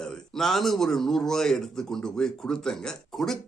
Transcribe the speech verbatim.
நானும் ஒரு நூறு ரூபாய் எடுத்து கொண்டு போய் கொடுத்தேங்க. கொடு